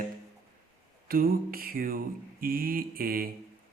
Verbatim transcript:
two Q E A